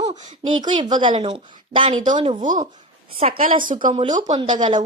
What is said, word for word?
నీకు ఇవ్వగలను. దానితో నువ్వు సకల సుఖములు పొందగలవు.